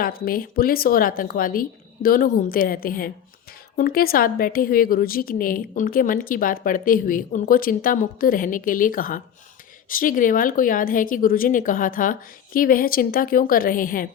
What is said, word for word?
रात में पुलिस और आतंकवादी दोनों घूमते रहते हैं। उनके साथ बैठे हुए गुरुजी ने उनके मन की बात पढ़ते हुए उनको चिंता मुक्त रहने के लिए कहा। श्री ग्रेवाल को याद है कि गुरुजी ने कहा था कि वह चिंता क्यों कर रहे हैं।